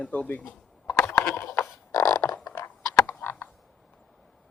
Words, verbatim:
Yung tubig.